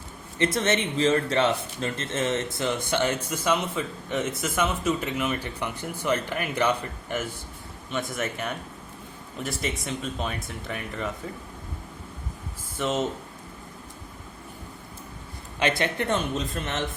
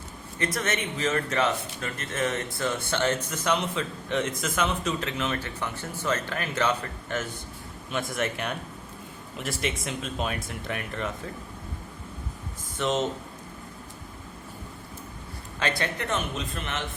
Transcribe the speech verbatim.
It's a very weird graph, don't you? Uh, it's a it's the sum of a uh, it's the sum of two trigonometric functions. So I'll try and graph it as much as I can. I'll just take simple points and try and graph it. So I checked it on Wolfram Alpha